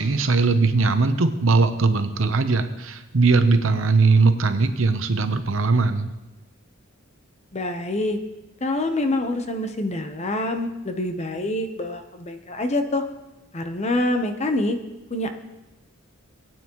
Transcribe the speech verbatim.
Saya lebih nyaman tuh bawa ke bengkel aja, biar ditangani mekanik yang sudah berpengalaman. Baik, kalau memang urusan mesin dalam, lebih baik bawa ke bengkel aja tuh. Karena mekanik punya